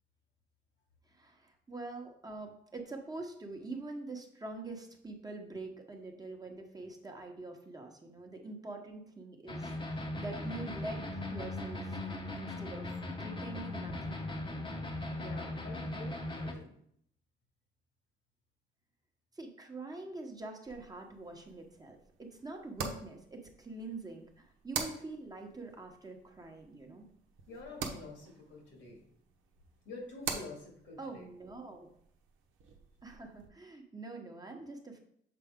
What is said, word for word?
Well, uh, it's supposed to. Even the strongest people break a little when they face the idea of loss. You know, the important thing is that you let yourself feel instead of pretending nothing. See, crying is just your heart washing itself. It's not weakness, it's cleansing. You will feel lighter after crying, you know. You're not philosophical today. You're too philosophical Oh today. no. No, no, I'm just a